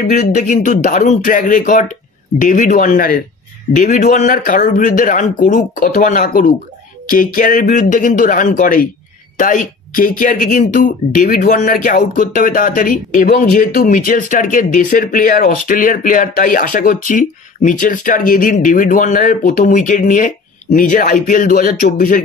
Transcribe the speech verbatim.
বিরুদ্ধে কিন্তু দারুণ track record David ওয়ার্নারের। David Warner কারোর বিরুদ্ধে রান করুক অথবা না করুক, কেকেআরের বিরুদ্ধে কিন্তু রান করেই। তাই কেকেআরকে কিন্তু ডেভিড ওয়ার্নারকে আউট করতে হবে তাড়াতাড়ি। এবং যেহেতু মিচেল স্টার্কে দেশের প্লেয়ার, অস্ট্রেলিয়ার প্লেয়ার, তাই আশা করছি মিচেল স্টার্ক এদিন ডেভিড ওয়ার্নারের প্রথম উইকেট নিয়ে নিজের আইপিএল দু হাজার চব্বিশের